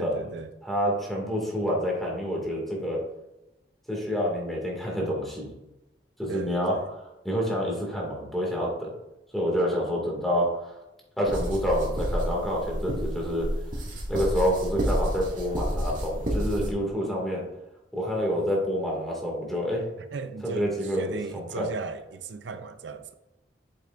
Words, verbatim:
对对，它全部出完再看，因为我觉得这个是需要你每天看的东西，就是你要你会想要一次看完，不会想要等，所以我就想说等到它全部照完再看。然后刚好前阵子就是那个时候不是刚好在播马拉松，就是 YouTube 上面我看到有在播马拉松，我就哎，趁这个机会重看，坐下来一次看完这样子。